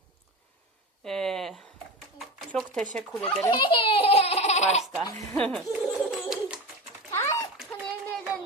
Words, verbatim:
Ee, çok teşekkür ederim baştan.